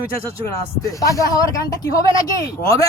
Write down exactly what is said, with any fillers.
তুমি চেঁচাচ্ছ কেন? আসতে পাগলা হওয়ার গানটা কি হবে নাকি? হবে।